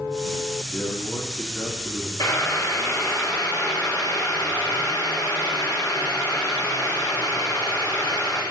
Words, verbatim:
Therefore, successfully.